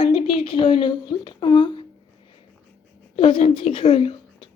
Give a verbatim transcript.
Ben de bir kiloyla olur ama zaten tek öyle oldu.